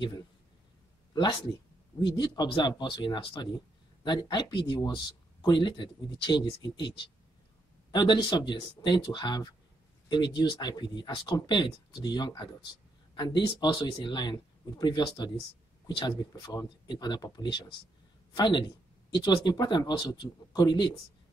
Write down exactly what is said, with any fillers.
given. Lastly, we did observe also in our study that the I P D was correlated with the changes in age. Elderly subjects tend to have a reduced I P D as compared to the young adults, and this also is in line with previous studies which has been performed in other populations. Finally, it was important also to correlate